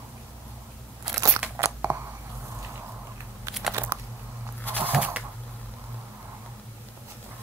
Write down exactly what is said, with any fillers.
(no speech)